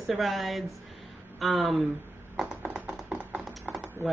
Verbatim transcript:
rides. Um,